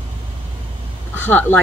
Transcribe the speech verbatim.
hot, like